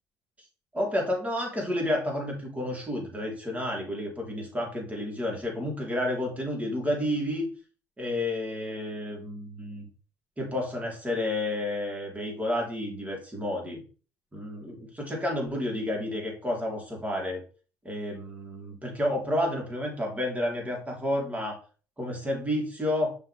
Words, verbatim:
O piatta- no, anche sulle piattaforme più conosciute, tradizionali, quelle che poi finiscono anche in televisione, cioè comunque creare contenuti educativi ehm, che possono essere veicolati in diversi modi. Mm, sto cercando pure io di capire che cosa posso fare, ehm, perché ho ho provato in un primo momento a vendere la mia piattaforma come servizio